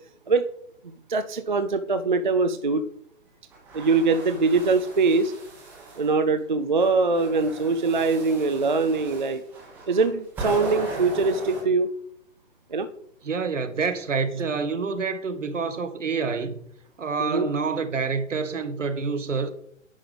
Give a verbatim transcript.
I mean, that's the concept of metaverse, dude. You'll get the digital space in order to work and socializing and learning. Like, isn't it sounding futuristic to you? You know? Yeah, yeah, that's right. Uh, you know that because of A I, uh, Mm-hmm. now the directors and producers